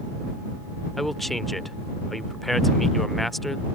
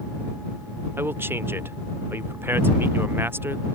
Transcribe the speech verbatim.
I will change it. Are you prepared to meet your master,